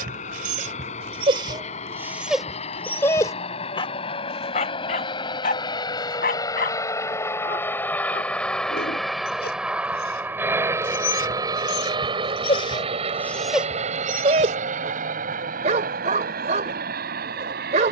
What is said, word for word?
(no speech)